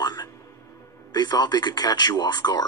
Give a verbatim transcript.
They thought they could catch you off guard.